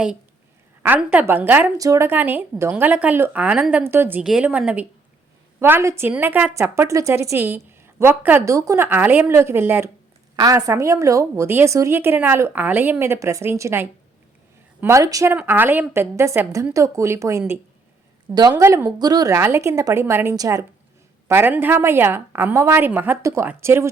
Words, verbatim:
అంత బంగారం చూడగానే దొంగల కళ్ళు ఆనందంతో జిగేలుమన్నవి. వాళ్ళు చిన్నగా చప్పట్లు చరిచి ఒక్క దూకున ఆలయంలోకి వెళ్లారు. ఆ సమయంలో ఉదయ సూర్యకిరణాలు ఆలయం మీద ప్రసరించినాయి. మరుక్షణం ఆలయం పెద్ద శబ్దంతో కూలిపోయింది. దొంగలు ముగ్గురూ రాళ్ల కింద పడి మరణించారు. పరంధామయ్య అమ్మవారి మహత్తుకు అచ్చెరువు